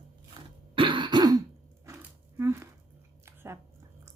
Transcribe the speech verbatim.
แซ่บ